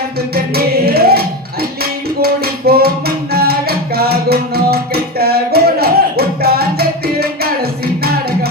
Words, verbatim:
கண்ணே அள்ளி கூடி போமுன்னாக காகுனோ கெட்ட கோலா ஒட்டாஞ்ச